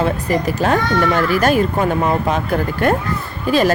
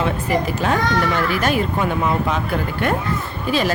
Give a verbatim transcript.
சேர்த்துக்கலாம். இந்த மாதிரி தான் இருக்கும் அந்த மாவு பார்க்குறதுக்கு. இது எல்லாத்தையும்